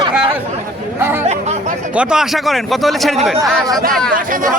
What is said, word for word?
কত আশা করেন, কত হলে ছেড়ে দিবেন?